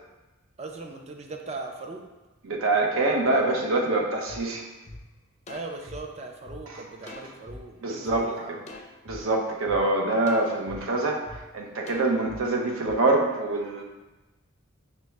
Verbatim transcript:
قصر المنطقة مش ده بتاع فاروق؟ بتاع كام بقى يا باشا؟ دلوقتي بقى بتاع السيسي. ايوه بس هو بتاع فاروق، كانت بتاع الملك فاروق بالظبط كده. بالظبط كده، اه ده في المنتزه. انت كده المنتزه دي في الغرب،